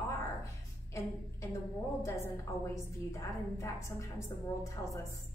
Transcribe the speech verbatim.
are. And, and the world doesn't always view that. And in fact, sometimes the world tells us